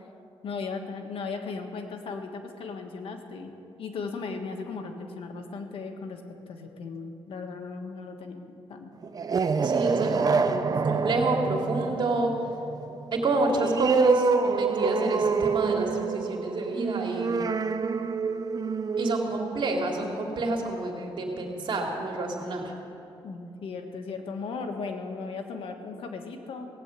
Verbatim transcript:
No había, no había caído en cuenta hasta ahorita pues que lo mencionaste y todo eso me, me hace como reflexionar bastante con respecto a ese tema. La verdad no, no lo tenía tan... Sí, es complejo, profundo. Hay como muchas cosas metidas en este tema de las transiciones de vida y, y son complejas, son complejas como de, de pensar, de razonar. Cierto, cierto, amor. Bueno, me voy a tomar un cafecito.